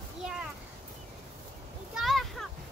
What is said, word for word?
Yeah. We gotta